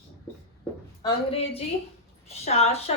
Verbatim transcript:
अंग्रेजी शासक